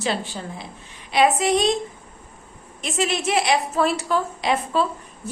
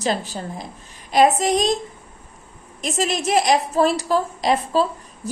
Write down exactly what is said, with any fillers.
Junction है। ऐसे ही इसे लीजिए एफ पॉइंट को, एफ को